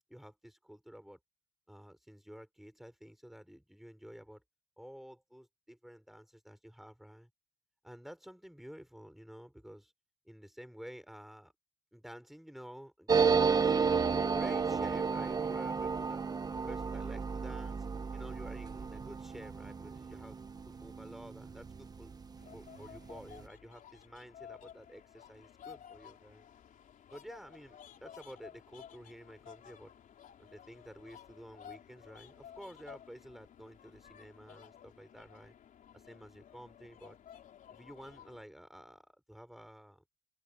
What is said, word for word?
you have this culture about uh, since you are kids. I think so that you, you enjoy about all those different dances that you have, right? And that's something beautiful, you know, because in the same way, uh, dancing, you know, puts you in great shape, right? If you are a person that, person that likes to dance, you know, you are in a good shape, right? Because you have to move a lot, and that's good for for, for your body, right? You have this mindset about that exercise is good for you, right? But yeah, I mean, that's about the, the culture here in my country, about the things that we used to do on weekends, right? Of course, there are places like going to the cinema and stuff like that, right? The same as your country, but if you want like uh, uh, to have a